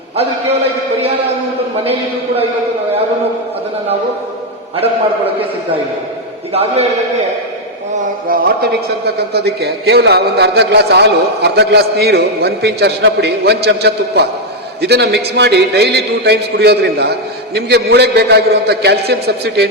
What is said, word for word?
ಆದ್ರೆ ಕೇವಲ ಇದು ಪರಿಹಾರ ಅನ್ನುವಂಥ ಮನೆಯಲ್ಲಿಯೂ ಕೂಡ ಇವತ್ತು ನಾವು ಯಾರೂ ಅದನ್ನ ನಾವು ಅಡಾಪ್ಟ್ ಮಾಡ್ಕೊಳ್ಳೋಕೆ ಸಿದ್ಧ ಇಲ್ಲ. ಈಗಾಗಲೇ ಹೇಳಿದಂಗೆ ಆರ್ಥೋಡಿಕ್ಸ್ ಅಂತಕ್ಕಂಥದಕ್ಕೆ ಕೇವಲ ಒಂದು ಅರ್ಧ ಗ್ಲಾಸ್ ಹಾಲು, ಅರ್ಧ ಗ್ಲಾಸ್ ನೀರು, ಒಂದ್ ಪಿಂಚ್ ಅರಿಶಿನ ಪುಡಿ, ಒಂದ್ ಚಮಚ ತುಪ್ಪ ಇದನ್ನ ಮಿಕ್ಸ್ ಮಾಡಿ ಡೈಲಿ ಟೂ ಟೈಮ್ಸ್ ಕುಡಿಯೋದ್ರಿಂದ ನಿಮ್ಗೆ ಮೂಳೆಗೆ ಬೇಕಾಗಿರುವಂತ ಕ್ಯಾಲ್ಸಿಯಂ ಸಬ್ಸ್ಟಿಟ್ಯೂಟ್